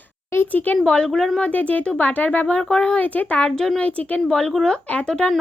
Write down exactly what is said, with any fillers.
এই চিকেন বলগুলোর মধ্যে যেহেতু বাটার ব্যবহার করা হয়েছে তার জন্য এই চিকেন বলগুলো এতটা